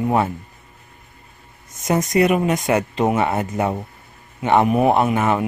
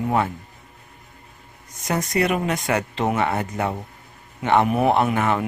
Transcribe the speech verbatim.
one. Sang sirom na sadto nga adlaw nga amo ang nahaon